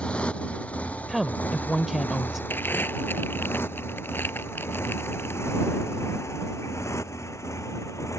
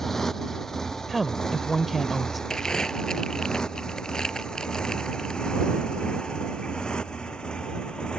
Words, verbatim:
Come, if one can't always.